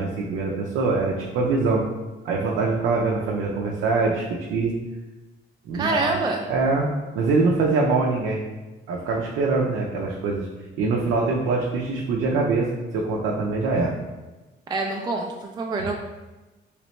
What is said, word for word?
assim, em primeira pessoa, era tipo a visão. Aí o fantasma ficava vendo a família conversar, discutir. Caramba! É, mas ele não fazia mal a ninguém. Aí eu ficava esperando, né, aquelas coisas. E no final tem um plot twist de explodir a cabeça. Se eu contar também já era. É, não conte, por favor, não.